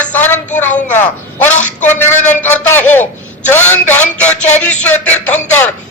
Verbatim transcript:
सहारनपुर आऊंगा और आपको निवेदन करता हूँ, जैन धर्म के चौबीसवें तीर्थंकर